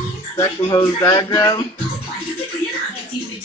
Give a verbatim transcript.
Vacuum hose diagram.